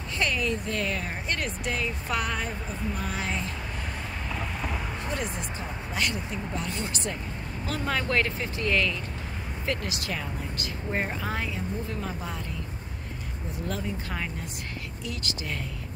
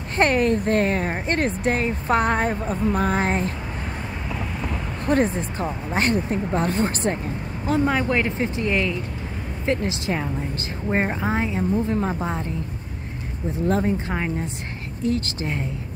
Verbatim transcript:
Hey there, it is day five of my, what is this called? I had to think about it for a second. On my way to fifty-eight fitness challenge, where I am moving my body with loving kindness each day.